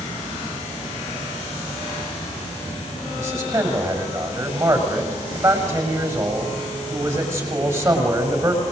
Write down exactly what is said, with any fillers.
Missus Kendall had a daughter, Margaret, about ten years old, who was at school somewhere in the Berkshires.